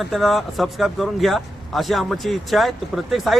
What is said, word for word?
त्याला सबस्क्राईब करून घ्या अशी आमची इच्छा आहे. तर प्रत्येक साई